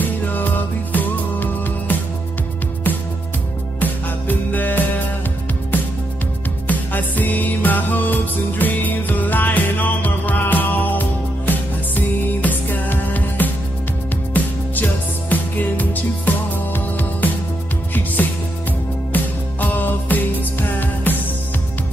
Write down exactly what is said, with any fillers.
it all before. I've been there. I see my hopes and dreams are lying on the ground. I see the sky just begin to fall. Keep singing. All things pass.